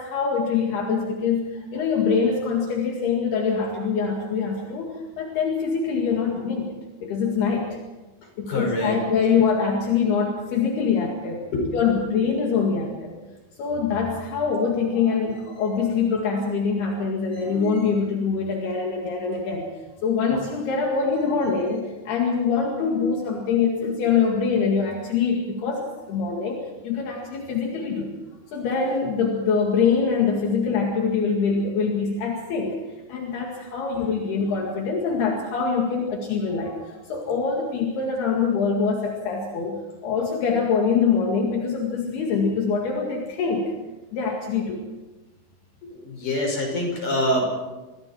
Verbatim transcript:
how it really happens, because you know your brain is constantly saying you that you have to do, you have to do, you have to do, but then physically you're not doing it because it's night. It's it's time where you are actually not physically active. Your brain is only active. So that's how overthinking and obviously procrastinating happens, and then you won't be able to do it again and again and again. So once you get up early in the morning and you want to do something, it's, it's on your brain, and you actually, because it's the morning, you can actually physically do. So then the, the brain and the physical activity will be, will be at sync, and that's how you will gain confidence, and that's how you can achieve in life. So all the people around the world who are successful also get up early in the morning because of this reason, because whatever they think, they actually do. Yes, I think uh,